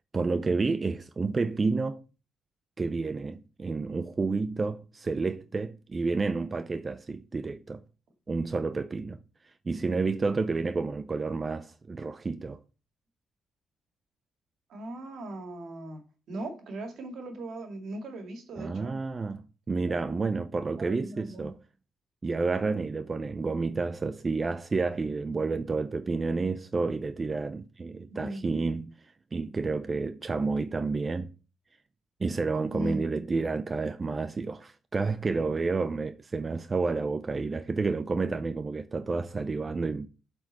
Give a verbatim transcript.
Por lo que vi, es un pepino que viene en un juguito celeste y viene en un paquete así, directo. Un solo pepino. Y si no he visto otro que viene como en color más rojito. Ah, no, creas que nunca lo he probado, nunca lo he visto, de hecho. Ah, mira, bueno, por lo que vi es Ándale. eso. Y agarran y le ponen gomitas así ácidas y envuelven todo el pepino en eso y le tiran eh, Ujú, tajín y creo que chamoy también. Y se lo van comiendo y le ujú. tiran cada vez más y uf, cada vez que lo veo me- se me hace agua la boca y la gente que lo come también como que está toda salivando y